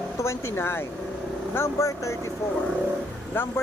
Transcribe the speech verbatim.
twenty-nine, number thirty-four, number